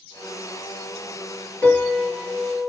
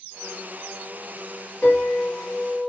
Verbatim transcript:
(no speech)